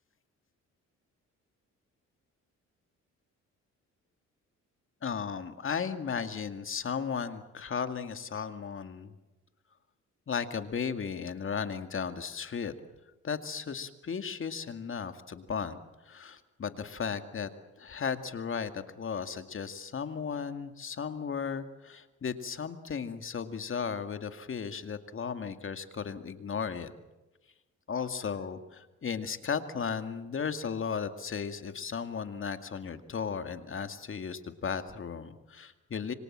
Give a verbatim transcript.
Um, I imagine someone cuddling a salmon like a baby and running down the street. That's suspicious enough to bond, but the fact that had to write that law suggests someone somewhere did something so bizarre with a fish that lawmakers couldn't ignore it. Also, in Scotland, there's a law that says if someone knocks on your door and asks to use the bathroom, you leave